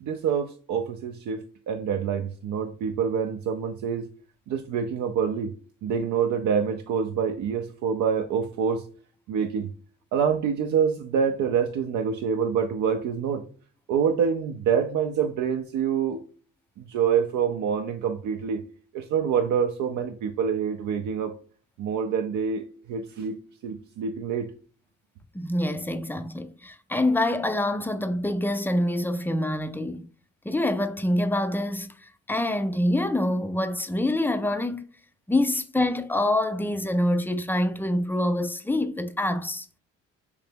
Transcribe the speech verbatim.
This serves offices shift and deadlines, not people. When someone says just waking up early, they ignore the damage caused by years for by of forced waking. Alarm teaches us that rest is negotiable, but work is not. Over time, that mindset drains you joy from morning completely. It's not wonder so many people hate waking up more than they hate sleep, sleep sleeping late. Yes, exactly. And why alarms are the biggest enemies of humanity. Did you ever think about this? And you know what's really ironic? We spent all these energy trying to improve our sleep with apps.